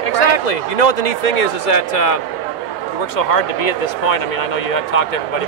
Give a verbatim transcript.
Exactly. Right? You know what the neat thing is, is that uh, we worked so hard to be at this point. I mean, I know you have talked to everybody